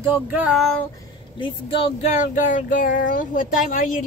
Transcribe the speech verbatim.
Go girl. Let's go girl, girl, girl. What time are you